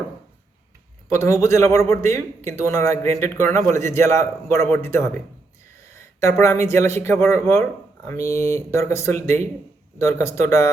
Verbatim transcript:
প্রথমে উপজেলা বরাবর দিই, কিন্তু ওনারা গ্র্যান্টেড করে না, বলে যে জেলা বরাবর দিতে হবে। তারপর আমি জেলা শিক্ষা বরাবর আমি দরখাস্ত দিই। দরখাস্তটা